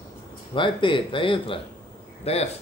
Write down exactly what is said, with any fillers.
Vai ter, tá, entra. Desce.